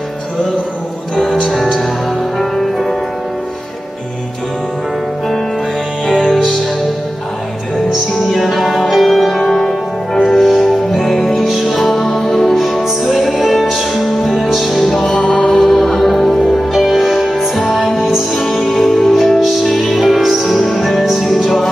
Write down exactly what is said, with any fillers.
呵护的成长，一定会延伸爱的信仰。每一双最初的翅膀，在一起是心的形状。